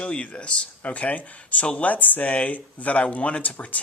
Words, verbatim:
show you this, okay? So let's say that I wanted to pretend